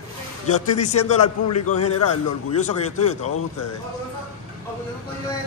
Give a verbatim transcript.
Yo estoy diciéndole al público en general lo orgulloso que yo estoy de todos ustedes.